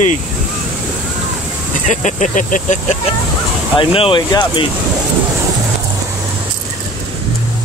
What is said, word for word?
I know it got me.